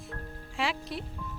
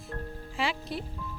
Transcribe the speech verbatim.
হ্যাঁ কি